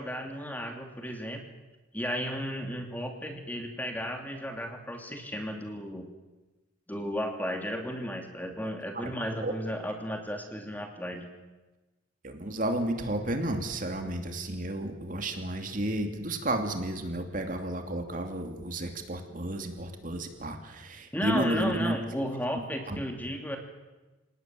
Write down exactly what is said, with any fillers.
jogar numa água, por exemplo, e aí um, um hopper ele pegava e jogava para o sistema do, do Applied. Era bom demais, pô. É bom, é bom demais automatizar, automatizar as coisas no Applied. Eu não usava muito hopper não, sinceramente, assim, eu gosto mais de dos cabos mesmo, né? Eu pegava lá, colocava os export bus, import bus e pá. E Não, mano, eu não, lembro uma não. O coisa que. hopper que Ah, eu digo